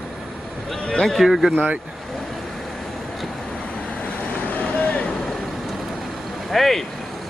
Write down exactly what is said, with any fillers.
Thank you. Good night. Hey!